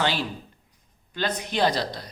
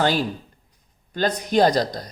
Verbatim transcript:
Sign plus ही आ जाता है।